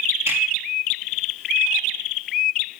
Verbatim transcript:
(no speech)